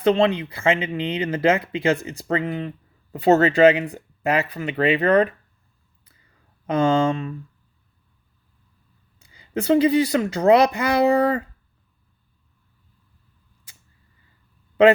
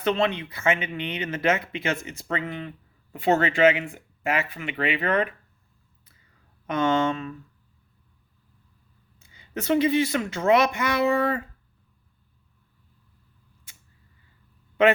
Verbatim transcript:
the one you kind of need in the deck because it's bringing the four Great Dragons back from the graveyard. Um, this one gives you some draw power.